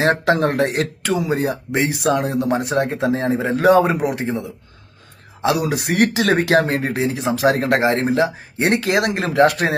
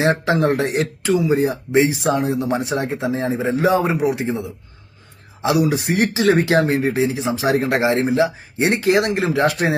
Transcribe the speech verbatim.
നേട്ടങ്ങളുടെ ഏറ്റവും വലിയ ബേസാണ് എന്ന് മനസ്സിലാക്കി തന്നെയാണ് ഇവരെല്ലാവരും പ്രവർത്തിക്കുന്നത്. അതുകൊണ്ട് സീറ്റ് ലഭിക്കാൻ വേണ്ടിയിട്ട് എനിക്ക് സംസാരിക്കേണ്ട കാര്യമില്ല. എനിക്ക് ഏതെങ്കിലും രാഷ്ട്രീയ